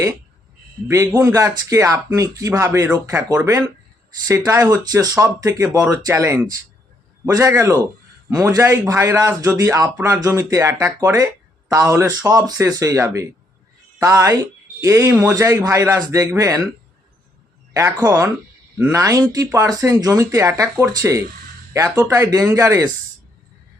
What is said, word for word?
বেগুন গাছকে আপনি কিভাবে রক্ষা করবেন সেটাই হচ্ছে সব থেকে বড় চ্যালেঞ্জ। বোঝা গেল? মোজাইক ভাইরাস যদি আপনার জমিতে অ্যাটাক করে তাহলে সব শেষ হয়ে যাবে। তাই এই মোজাইক ভাইরাস দেখবেন এখন নাইনটি পারসেন্ট জমিতে অ্যাটাক করছে, এতটাই ডেঞ্জারাস।